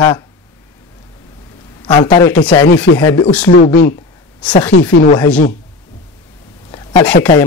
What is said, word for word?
عن طريق تعنيفها بأسلوب سخيف وهجين. الحكاية